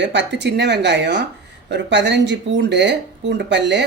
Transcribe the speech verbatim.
பத்து சின்ன வெங்காயம், ஒரு பதினஞ்சு பூண்டு பூண்டு பல்,